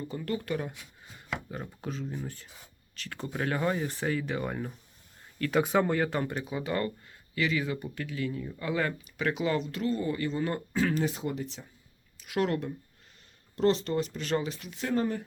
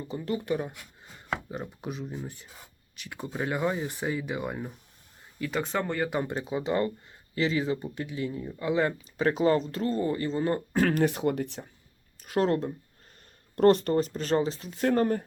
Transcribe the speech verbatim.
кондуктора. Зараз покажу, він ось чітко прилягає, все ідеально. І так само я там прикладав і різав по під лінію, але приклав другого і воно не сходиться. Що робимо? Просто ось прижали струбцинами